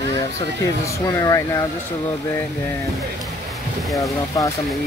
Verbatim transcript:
Yeah, so the kids are swimming right now just a little bit, and then yeah, we're gonna find something to eat.